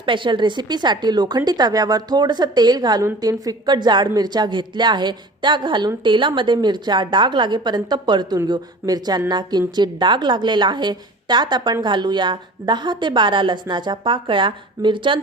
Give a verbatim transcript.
Special रेसिपीसाठी लोखंडी तव्यावर थोडंसं तेल घालून तीन फिक्कट जाड मिरच्या घेतल्या आहे. त्या घालून तेलामध्ये मिरच्या डाग लागेपर्यंत परतून घेऊ. मिरच्यांना किंचित डाग लागलेला आहे. त्यात आपण घालूया दहा ते बारा लसणाच्या पाकळ्या. मिरच्या